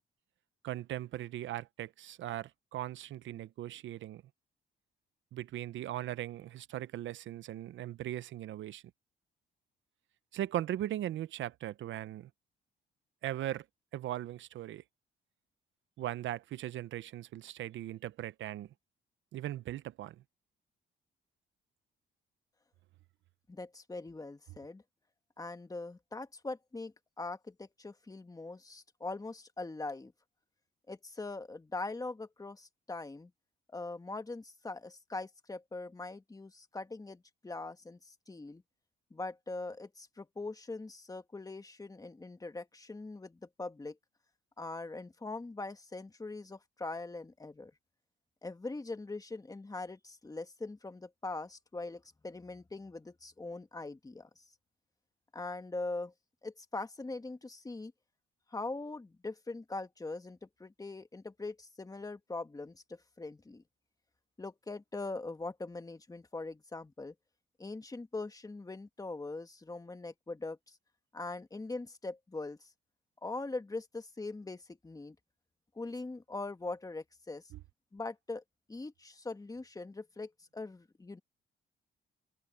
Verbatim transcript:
Contemporary architects are constantly negotiating between the honoring historical lessons and embracing innovation. It's like contributing a new chapter to an ever evolving story, one that future generations will study, interpret, and even build upon. That's very well said. And uh, that's what make architecture feel most almost alive. It's a dialogue across time. A modern sky- skyscraper might use cutting edge glass and steel, but uh, its proportions, circulation, and interaction with the public are informed by centuries of trial and error. Every generation inherits lesson from the past while experimenting with its own ideas. And uh, it's fascinating to see how different cultures interpret interpret similar problems differently. Look at uh, water management, for example. Ancient Persian wind towers, Roman aqueducts, and Indian step wells all address the same basic need, cooling or water excess, but uh, each solution reflects a r-